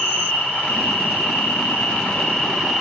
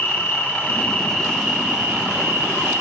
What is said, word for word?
(no speech)